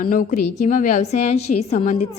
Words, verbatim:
नोकरी किंवा व्यवसायांशी संबंधित